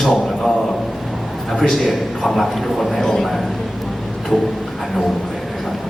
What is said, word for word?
ชมแล้วก็ appreciate ความรักที่ทุกคนให้ออกมาทุกอนุเลยนะครับ